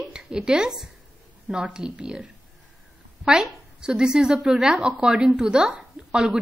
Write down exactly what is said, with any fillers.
it is not leap year. Fine. So this is the program according to the algorithm.